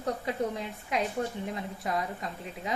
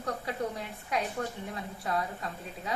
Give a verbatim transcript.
ఇంకొక టూ మినిట్స్కి అయిపోతుంది మనకి చారు కంప్లీట్గా.